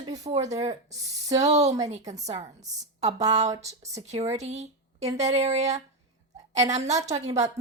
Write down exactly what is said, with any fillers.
Before, there are so many concerns about security in that area. And I'm not talking about